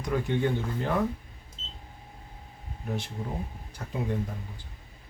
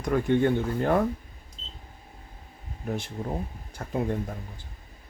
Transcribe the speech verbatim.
컨트롤 길게 누르면 이런 식으로 작동된다는 거죠.